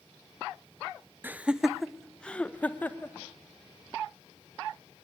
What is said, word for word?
(no speech)